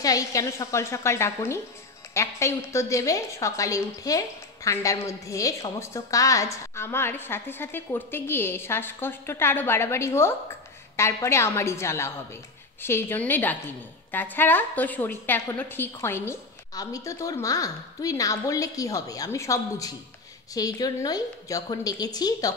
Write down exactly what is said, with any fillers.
চাই কেন সকাল সকাল ডাকুনি, একটাই উত্তর দেবে, সকালে উঠে ঠান্ডার মধ্যে সমস্ত কাজ আমার সাথে সাথে করতে গিয়ে শ্বাসকষ্টটা আরও বাড়াবাড়ি হোক, তারপরে আমারই জ্বালা হবে, সেই জন্যে ডাকিনি। তাছাড়া তোর শরীরটা এখনো ঠিক হয়নি, আমি তো তোর মা, তুই না বললে কি হবে, আমি সব বুঝি, সেই জন্যই যখন ডেকেছি তখন